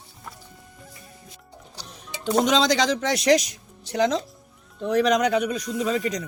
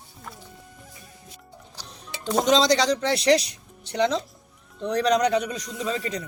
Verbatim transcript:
তো বন্ধুরা আমাদের গাজর প্রায় শেষ ছেলানো। তো এবার আমরা গাজরগুলো সুন্দরভাবে কেটে নেব।